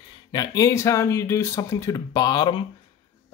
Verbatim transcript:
Now, anytime you do something to the bottom